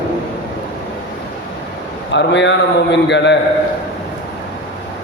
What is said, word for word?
அருமையான மோமின்களே,